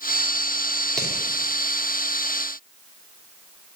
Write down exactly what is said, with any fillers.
(no speech)